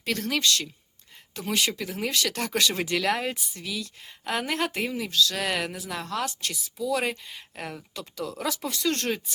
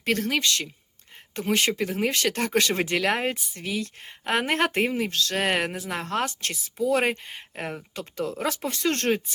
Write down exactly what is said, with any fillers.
Підгнивші. Тому що підгнивші також виділяють свій негативний вже, не знаю, газ чи спори, тобто розповсюджують